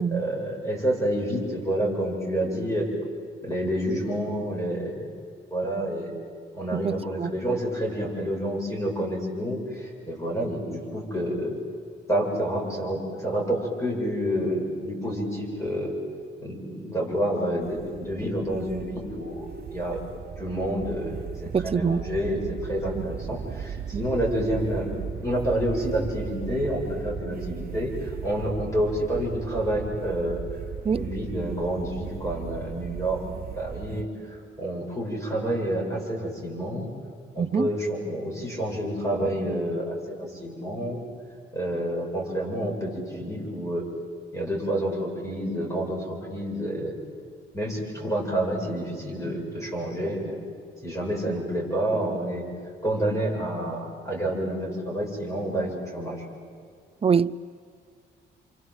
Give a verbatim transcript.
Heu et ça, ça évite, voilà, comme tu as dit, heu, les les jugements, les voilà et on arrive à connaître Effectivement. les gens et c'est très bien et les gens aussi nous connaissent nous et voilà donc je trouve que ça ça ra ça ra ça rapporte que du, heu, du positif, heu, d'avoir, heu, de de vivre dans une ville où il y a tout le monde, heu, c'est très Effectivement. mélangé et c'est très intéressant. Sinon la deuxième, heu, on a parlé aussi d'activités, on peut faire des activités. On on peut aussi parler du travail, heu, une Oui. ville, une grande ville comme, heu, New York ou Paris, on trouve du travail, heu, assez facilement. On Mmh mh. peut chan aussi changer de travail, heu, assez facilement, heu, contrairement aux petites villes où, heu, il y a deux-trois entreprises, de grandes entreprises et même si tu trouves un travail, c'est difficile de de changer. Si jamais ça nous plaît pas, on est condamné à à garder le même travail, sinon on va être au chômage. Oui.